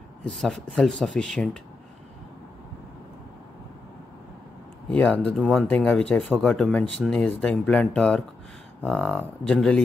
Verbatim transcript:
is self-sufficient. Yeah, the one thing which I forgot to mention is the implant torque. Uh, generally